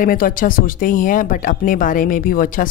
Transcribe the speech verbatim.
में तो अच्छा सोचते ही हैं, बट अपने बारे में भी वो अच्छा